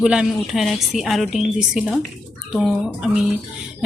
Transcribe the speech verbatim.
গুলো আমি উঠায় রাখছি, আরও ডিম দিছিল। তো আমি